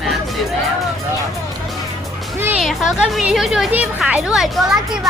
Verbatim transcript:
น้ำเสร็จแล้วนี่เขาก็มีชุดชูชีพขายด้วยตัวละกี่บาท